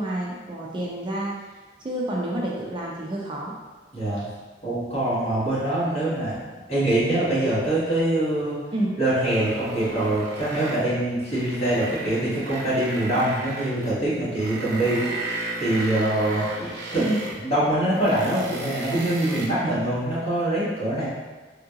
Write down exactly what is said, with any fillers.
ngoài bỏ tiền ra, chứ còn nếu mà để tự làm thì hơi khó. Dạ. Ủa, còn mà bên đó nếu mà em nghĩ nếu mà bây giờ tới tới ừ. lên hè thì không kịp rồi, chắc nếu mà em xin visa rồi cái kiểu thì chắc cũng phải đi mùa đông, nếu như thời tiết mà chị từng đi thì uh, đông nó có lạnh không? Nó cũng như miền Bắc mình thôi, nó có rét cỡ này.